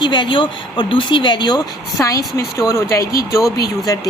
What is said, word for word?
की वैल्यू और दूसरी वैल्यू साइंस में स्टोर हो जाएगी जो भी यूज़र